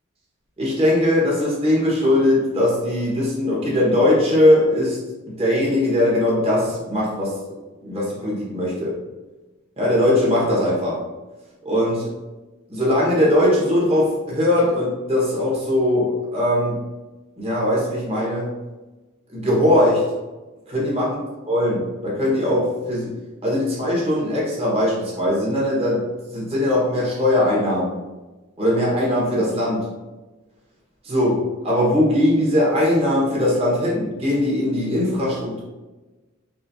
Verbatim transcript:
Ich denke, das ist dem geschuldet, dass die wissen, okay, der Deutsche ist derjenige, der genau das macht, was, was die Politik möchte. Ja, der Deutsche macht das einfach. Und solange der Deutsche so drauf hört und das auch so, ähm, ja, weißt du, wie ich meine, gehorcht, können die machen, was sie wollen. Da können die auch, für, also die zwei Stunden extra beispielsweise, sind, dann, da sind sind ja auch mehr Steuereinnahmen oder mehr Einnahmen für das Land. So, aber wo gehen diese Einnahmen für das Land hin? Gehen die in die Infrastruktur?